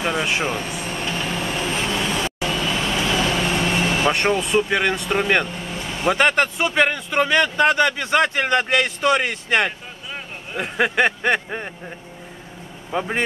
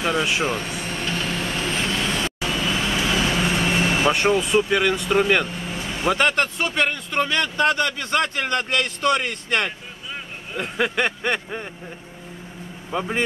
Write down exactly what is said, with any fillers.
Хорошо. Пошел суперинструмент. Вот этот суперинструмент надо обязательно для истории снять. Поближе.